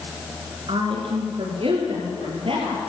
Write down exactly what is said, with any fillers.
I can forgive them for that.